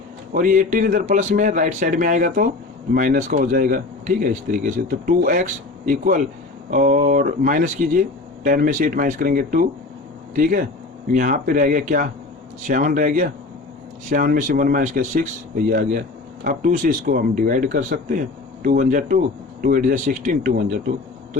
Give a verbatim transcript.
और ये एटीन इधर प्लस में है, राइट साइड में आएगा तो माइनस का हो जाएगा, ठीक है, इस तरीके से। तो टू एक्स इक्वल, और माइनस कीजिए, टेन में से एट माइनस करेंगे टू, ठीक है, यहाँ पे रह गया क्या, सेवन रह गया, सेवन में से वन माइनस किया सिक्स, तो ये आ गया। अब टू से इसको हम डिवाइड कर सकते हैं, टू वन जा टू, टू एट जा सिक्सटीन, टू वन जा टू, तो